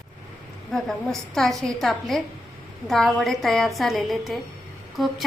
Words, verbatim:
बघा मस्त असे इथं आपले डाळ वडे तयार झालेले ते खूप